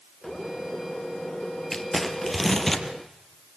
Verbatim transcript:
(no speech)